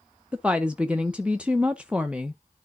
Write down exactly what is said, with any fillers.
The fight is beginning to be too much for me.